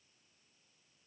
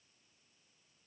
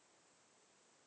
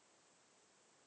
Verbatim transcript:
(no speech)